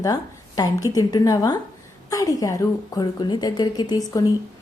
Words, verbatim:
టైంకి తింటున్నావా అడిగారు కొడుకుని దగ్గరికి తీసుకొని.